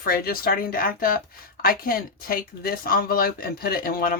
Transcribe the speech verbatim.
fridge is starting to act up, I can take this envelope and put it in one of